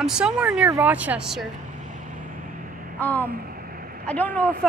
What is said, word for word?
I'm somewhere near Rochester. Um, I don't know if I